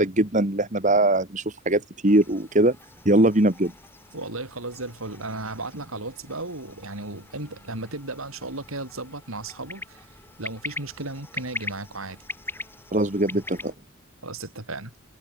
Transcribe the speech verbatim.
جدا ان احنا بقى نشوف حاجات كتير وكده. يلا بينا بجد. والله خلاص زي الفل، انا هبعت لك على الواتس بقى، ويعني وامتى لما تبدا بقى ان شاء الله كده تظبط مع اصحابك، لو مفيش مشكله ممكن اجي معاكم عادي. خلاص بجد اتفقنا. خلاص اتفقنا.